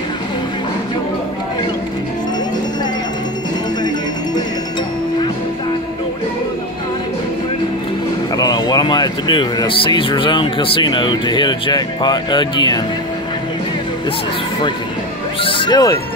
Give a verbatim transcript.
I don't know what I might have to do at a Caesar's Own casino to hit a jackpot again. This is freaking silly.